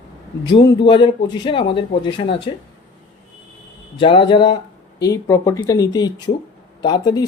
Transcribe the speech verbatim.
June দু হাজার পঁচিশের আমাদের পজিশন আছে। যারা যারা এই প্রপার্টিটা নিতে ইচ্ছুক তাড়াতাড়ি